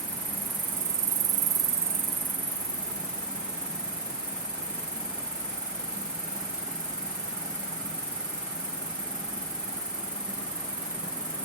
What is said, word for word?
(no speech)